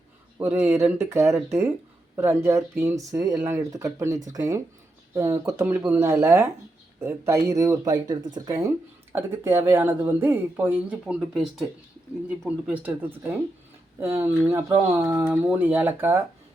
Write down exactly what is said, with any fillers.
ஒரு ரெண்டு கேரட்டு, ஒரு அஞ்சாறு பீன்ஸு எல்லாம் எடுத்து கட் பண்ணி வச்சுருக்கேன். கொத்தமல்லி புதினா இலை, தயிர் ஒரு பாக்கெட் எடுத்து வச்சுருக்கேன். அதுக்கு தேவையானது வந்து இப்போ இஞ்சி பூண்டு பேஸ்ட்டு இஞ்சி பூண்டு பேஸ்ட்டு எடுத்து வச்சுருக்கேன். அப்புறம் மூணு ஏலக்காய்,